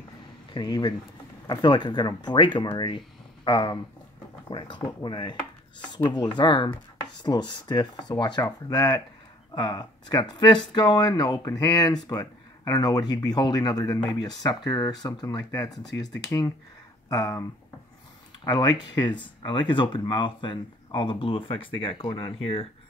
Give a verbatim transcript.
Can even... I feel like I'm going to break him already. Um, when I when I swivel his arm, it's a little stiff, so watch out for that. Uh, it's got the fist going, no open hands, but I don't know what he'd be holding other than maybe a scepter or something like that, since he is the king. Um, I like his I like his open mouth and all the blue effects they got going on here.